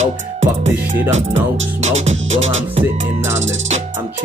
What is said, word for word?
Fuck this shit up, no smoke. Well, I'm sitting on this, I'm